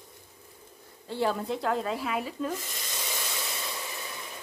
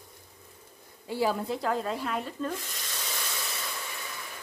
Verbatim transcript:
Bây giờ mình sẽ cho vào đây hai lít nước.